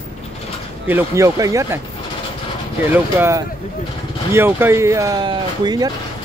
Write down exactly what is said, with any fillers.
Kỷ lục nhiều cây nhất này, kỷ lục uh, nhiều cây uh, quý nhất.